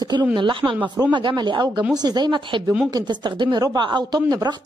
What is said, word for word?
كيلو من اللحمه المفرومه جملي او جاموسي زي ما تحبي، ممكن تستخدمي ربع او تمن براحتك.